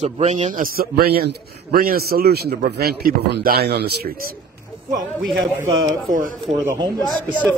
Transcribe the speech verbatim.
to bring in a bring in bring in a solution to prevent people from dying on the streets? Well, we have uh, for for the homeless specifically.